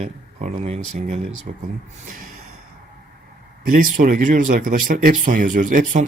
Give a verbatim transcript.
Parlamayı nasıl engelleriz bakalım. Play Store'a giriyoruz arkadaşlar. Epson yazıyoruz. Epson